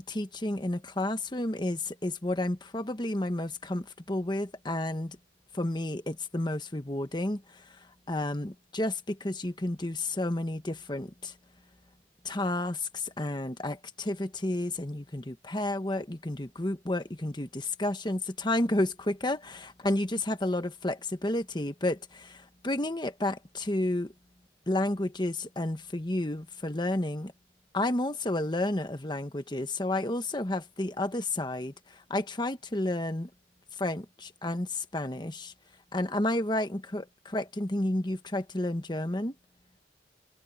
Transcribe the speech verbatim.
teaching in a classroom is is what I'm probably my most comfortable with, and for me it's the most rewarding, um, just because you can do so many different tasks and activities, and you can do pair work, you can do group work, you can do discussions. The time goes quicker and you just have a lot of flexibility. But bringing it back to languages and for you, for learning, I'm also a learner of languages, so I also have the other side. I tried to learn French and Spanish, and am I right and co correct in thinking you've tried to learn German?